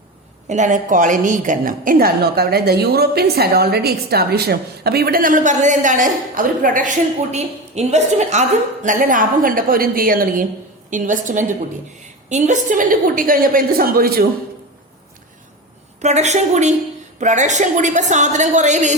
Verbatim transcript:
എന്താണ് കോളനീകരണം എന്താണെന്ന് നോക്കാം. അവിടെ the Europeans had already establish. അപ്പൊ ഇവിടെ നമ്മൾ പറഞ്ഞത് എന്താണ്, അവർ പ്രൊഡക്ഷൻ കൂട്ടി, ഇൻവെസ്റ്റ്മെന്റ്, ആദ്യം നല്ല ലാഭം കണ്ടപ്പോൾ അവർ എന്ത് ചെയ്യാൻ തുടങ്ങി, ഇൻവെസ്റ്റ്മെന്റ് കൂട്ടി. ഇൻവെസ്റ്റ്മെന്റ് കൂട്ടി കഴിഞ്ഞപ്പോൾ എന്ത് സംഭവിച്ചു, പ്രൊഡക്ഷൻ കൂടി. പ്രൊഡക്ഷൻ കൂടി ഇപ്പൊ സാധനം കുറെ